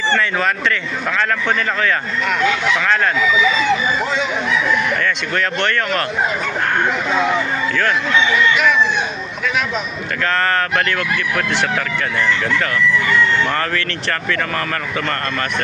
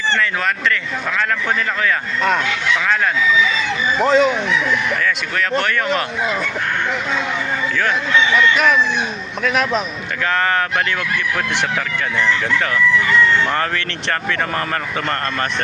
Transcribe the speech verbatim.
nine one three. Pangalan po nila kuya? Ah. Pangalan? Boyong. Ayan, si Kuya Boyong oh. Yun. Taga Baliwag din po sa Tarkan. Ganda oh. Mga winning champion ng mga manok to mga master.